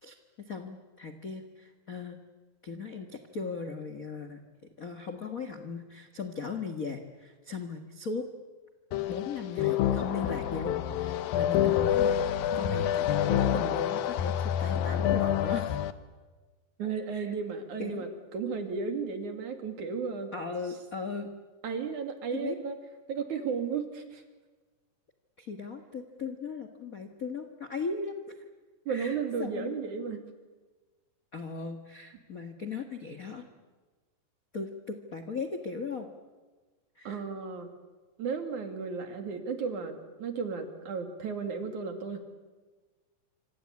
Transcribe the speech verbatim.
Thế xong thằng kia, ờ, kiểu, nói: "Em chắc chưa?" Rồi, ờ, ờ, hông có hối hận, xong chở con này về. Xong rồi suốt bốn năm ngày không liên lạc gì luôn, và mình hỏi là "Con này thật là tình cũ có thể chia tay ba bốn lần hả?" Ê, ê, nhưng mà ê, nhưng mà Kiểu cũng hơi dị ứng vậy nha má, cũng, kiểu, ờ, Ờ, ờ. ấy á, nó Tôi ấy á, biết. nó nó có cái hung á. Thì đó, tôi tôi nói là con bạn tôi nó nó ấy lắm. Mình hổng nên đùa giỡn Xong vậy mà. Ờ, mà cái nết nó vậy đó. Tôi tôi bạn có ghét cái kiểu đó hông? Ờ, nếu mà người lạ thì nói chung là nói chung là, ừ, theo quan điểm của tôi là tôi